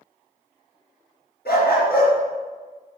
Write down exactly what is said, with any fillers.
(no speech)